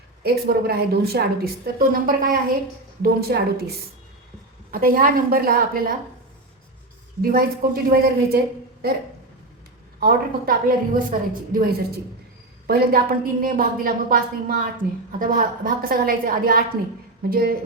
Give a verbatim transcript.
X बरोबर आहे दोनशे अडतीस. तर तो नंबर काय आहे? दोनशे अडतीस. आता ह्या नंबरला आपल्याला डिवाइज कोणती डिवायझर घ्यायचे? तर ऑर्डर फक्त आपल्याला रिव्हर्स करायची डिवायझरची. पहिल्यांदा आपण तीनने भाग दिला, मग पाचने, मग आठने. आता भाग भाग कसा घालायचा? आधी आठने, म्हणजे